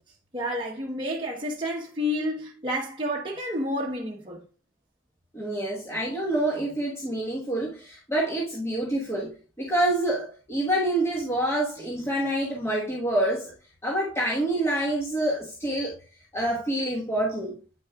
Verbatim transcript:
Yeah, like you make existence feel less chaotic and more meaningful. Yes, I don't know if it's meaningful, but it's beautiful because uh, even in this vast, infinite multiverse, our tiny lives uh, still uh, feel important.